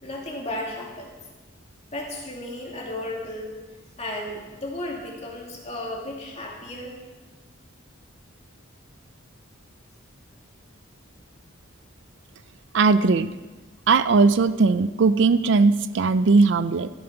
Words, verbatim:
Nothing bad happens. Pets remain adorable and the world becomes a bit happier. Agreed. I also think cooking trends can be harmless.